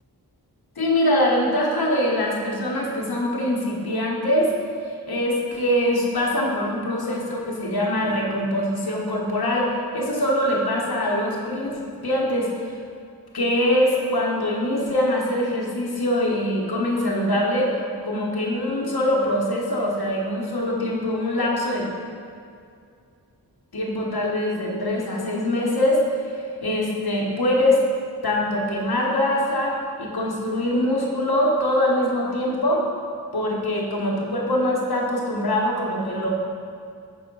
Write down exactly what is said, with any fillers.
Sí, mira, la ventaja de las personas que son principiantes es que es- pasan por un proceso que se llama recomposición corporal. Eso solo le pasa a los principiantes, que es cuando inician a hacer ejercicio y comen saludable, como que en un solo proceso, o sea, en un solo tiempo, un lapso de tiempo tal vez de tres a seis meses, este, puedes tanto quemar grasa y construir músculo todo al mismo tiempo, porque como tu cuerpo no está acostumbrado, como que lo